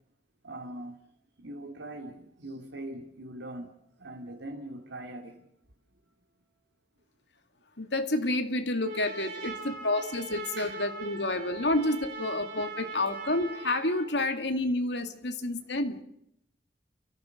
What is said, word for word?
Uh, you try, you fail, you learn, and then you try again. That's a great way to look at it. It's the process itself that's enjoyable, not just the per- perfect outcome. Have you tried any new recipes since then?